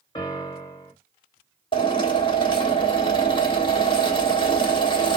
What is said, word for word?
(no speech)